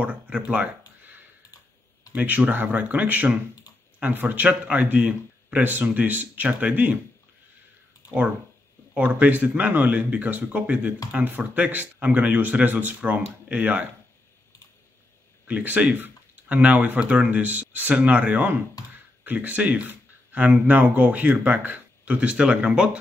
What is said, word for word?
or reply. Make sure I have right connection. And for chat I D, press on this chat I D or, or paste it manually because we copied it. And for text, I'm gonna use results from A I. Click save. And now if I turn this scenario on, click save. And now go here back to this Telegram bot